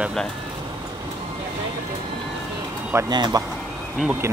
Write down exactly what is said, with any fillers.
แบบไรขวดใหญ่บ่มึงบ่กิน